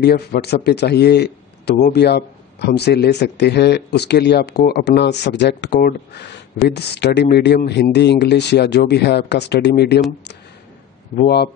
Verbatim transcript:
PDF WhatsApp पे चाहिए तो वो भी आप हमसे ले सकते हैं। उसके लिए आपको अपना subject code with study medium Hindi English या जो भी है आपका स्टडी मीडियम वो आप